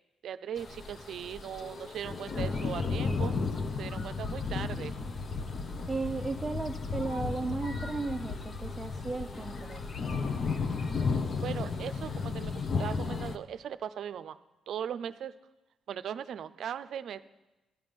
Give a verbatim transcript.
de Andrés y sí que sí, no, no se dieron cuenta de eso a tiempo, se dieron cuenta muy tarde. Eh, es que lo, lo, lo más extraño es eso, que se hacía el control. Bueno, eso, como te me estaba comentando, eso le pasa a mi mamá. Todos los meses, bueno, todos los meses no, cada seis meses